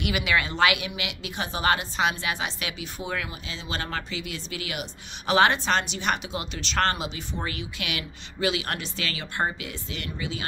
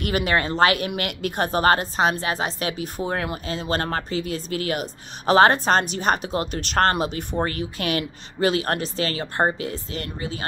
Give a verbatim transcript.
even their enlightenment, because a lot of times, as I said before in, in one of my previous videos, a lot of times you have to go through trauma before you can really understand your purpose and really